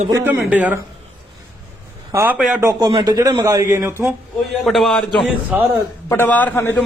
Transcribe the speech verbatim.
ਇੱਕ ਮਿੰਟ ਯਾਰ, ਆ ਪਿਆ ਡਾਕੂਮੈਂਟ ਜਿਹੜੇ ਮੰਗਾਏ ਗਏ ਨੇ ਉੱਥੋਂ ਪਟਵਾਰ ਚੋਂ, ਸਾਰਾ ਪਟਵਾਰ ਖਾਨੇ ਚੋਂ